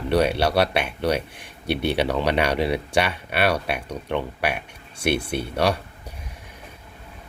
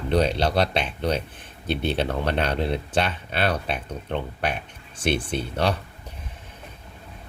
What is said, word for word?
ด้วยแล้วก็แตกด้วยยินดีกับน้องมะนาวด้วยนะจ๊ะอ้าวแตกตรงๆแปดสี่สี่เนาะ